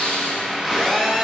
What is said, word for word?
(no speech)